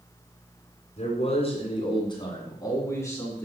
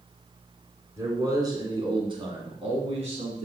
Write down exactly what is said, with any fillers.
There was in the old time always something